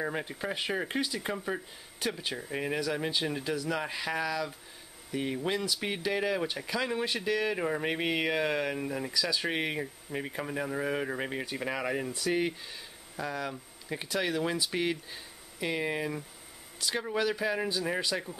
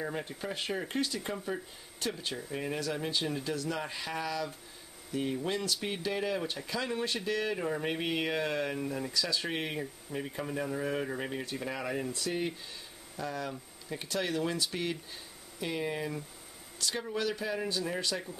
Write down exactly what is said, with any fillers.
barometric pressure, acoustic comfort, temperature. And as I mentioned, it does not have the wind speed data, which I kind of wish it did, or maybe uh, an, an accessory, or maybe coming down the road, or maybe it's even out, I didn't see. Um, I can tell you the wind speed and discover weather patterns and air cycle